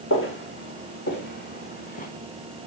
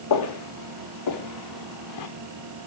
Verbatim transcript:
(no speech)